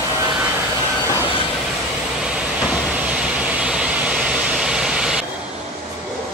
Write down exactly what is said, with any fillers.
(no speech)